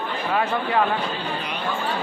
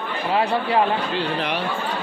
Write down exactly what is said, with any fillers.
हाँ सब क्या हाल है?